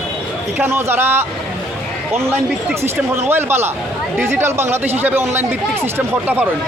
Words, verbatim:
এখানেও যারা অনলাইন ভিত্তিক সিস্টেম করছেন ওয়েল বালা ডিজিটাল বাংলাদেশ হিসাবে অনলাইন ভিত্তিক সিস্টেম করতে পারেন